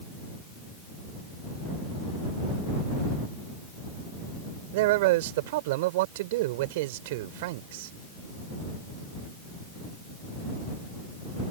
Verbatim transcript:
There arose the problem of what to do with his two francs.